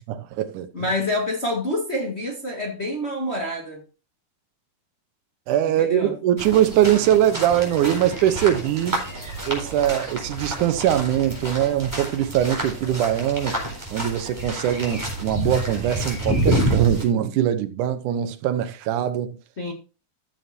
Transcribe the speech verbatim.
Mas é o pessoal do serviço é bem mal-humorado, É, eu, entendeu? eu tive uma experiência legal aí no Rio, mas percebi essa, esse distanciamento, né? Um pouco diferente aqui do baiano, onde você consegue um- uma boa conversa em qualquer canto, em uma fila de banco, num supermercado. Sim.